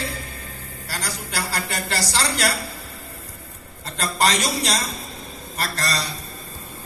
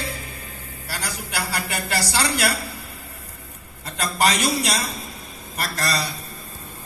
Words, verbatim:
karena sudah ada dasarnya, ada payungnya, maka